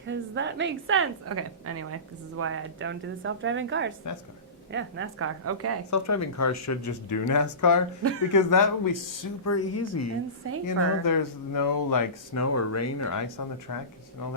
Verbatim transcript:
Because that makes sense. Okay, anyway, this is why I don't do the self-driving cars. NASCAR. Yeah, NASCAR. Okay. Self-driving cars should just do NASCAR because that would be super easy. And safer. You know, there's no like snow or rain or ice on the track. You know,